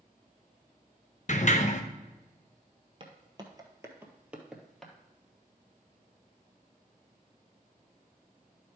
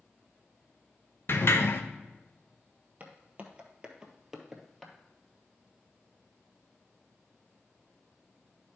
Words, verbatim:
(no speech)